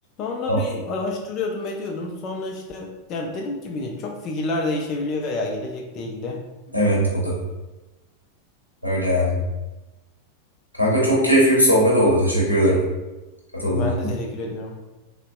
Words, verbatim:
Sonra bir Allah Allah. araştırıyordum, ediyordum. Sonra işte yani dedim ki bir çok fikirler değişebiliyor ya gelecekle ilgili. Evet, o da öyle yani. Kanka çok keyifli bir sohbet oldu. Teşekkür ederim. Ben Katıldığın de için. teşekkür ediyorum.